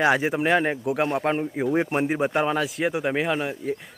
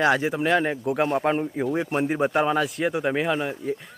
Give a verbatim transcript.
આજે તમને હે ને ગોગા બાપાનું એવું એક મંદિર બતાવવાના છીએ, તો તમે હે ને